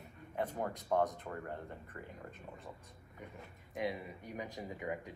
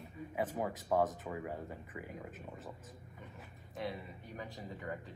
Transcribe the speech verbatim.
That's more expository rather than creating original results. And you mentioned the directed